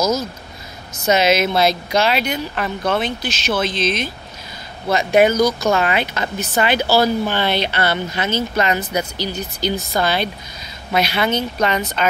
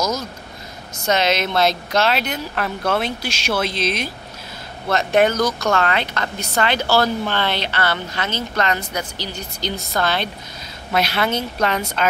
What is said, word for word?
So my garden, I'm going to show you what they look like. Uh, beside on my um, hanging plants that's in this inside, my hanging plants are